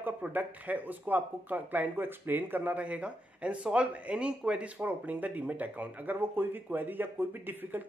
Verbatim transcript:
आपका प्रोडक्ट है उसको आपको क्लाइंट को एक्सप्लेन करना रहेगा and solve any queries for opening the demat account. अगर वो कोई भी क्वेरी या कोई भी डिफिकल्ट